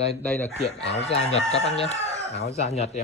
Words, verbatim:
Đây đây là kiện áo da Nhật các bác nhé, áo da Nhật em